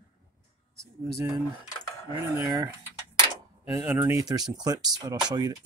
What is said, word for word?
So it goes in right in there. And underneath there's some clips, but I'll show you